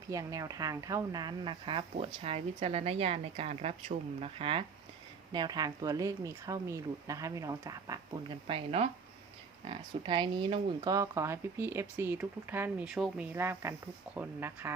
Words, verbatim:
เพียงแนวทางเท่านั้นนะคะโปรดใช้วิจารณญาณในการรับชมนะคะแนวทางตัวเลขมีเข้ามีหลุดนะคะพี่น้องจ๋าปะปนกันไปเนาะสุดท้ายนี้น้องหวึงก็ขอให้พี่ๆ เอฟ ซี ทุกๆท่านมีโชคมีลาภกันทุกคนนะคะ